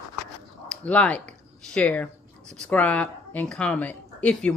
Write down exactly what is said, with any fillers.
like, share, subscribe, and comment if you